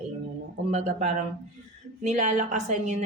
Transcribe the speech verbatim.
inyo, no? Kumbaga parang nilalakasan nyo na